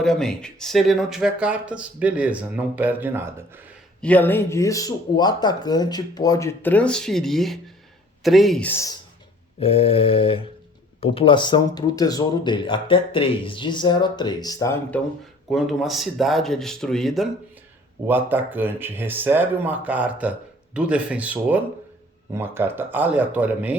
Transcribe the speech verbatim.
aleatoriamente. Se ele não tiver cartas, beleza, não perde nada. E além disso, o atacante pode transferir três é, população para o tesouro dele, até três, de zero a três, tá? Então, quando uma cidade é destruída, o atacante recebe uma carta do defensor, uma carta aleatoriamente,